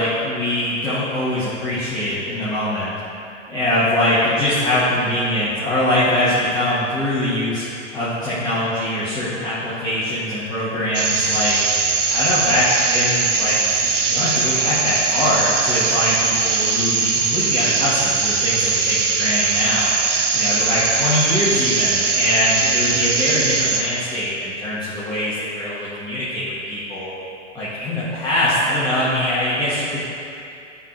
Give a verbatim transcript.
like we don't always appreciate in the moment. And like just how convenient our life has become through the use of technology or certain applications and programs. Like, I don't know, back then, like, you don't have to go back that far to find people who would be completely unaccustomed to the things that we take for granted now. You know, go back twenty years even, and it would be a very different landscape in terms of the ways that we're able to communicate with people. Like, in the past, I don't know, I mean, I guess you could